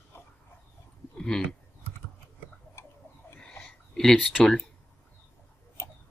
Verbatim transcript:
hmm ellipse tool,